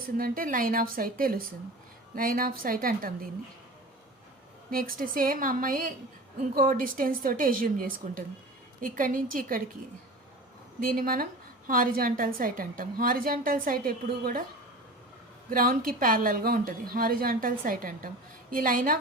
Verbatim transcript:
తెలుస్తుందంటే line of sight తెలుస్తుంది. Line of sight అంటాం దీన్ని. నెక్స్ట్ సేమ్ అమ్మాయి ఇంకో డిస్టెన్స్ తోటి ఎజ్యూమ్ చేసుకుంటుంది. ఇక్కడి నుంచి ఇక్కడికి దీన్ని మనం హారిజాంటల్ సైట్ అంటాం. హారిజాంటల్ సైట్ ఎప్పుడు కూడా గ్రౌండ్కి ప్యారలల్గా ఉంటుంది. హారిజాంటల్ సైట్ అంటాం. ఈ లైన్ ఆఫ్